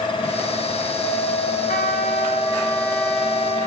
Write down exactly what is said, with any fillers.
(no speech)